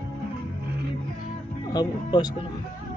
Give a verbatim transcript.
अब पॉज करो।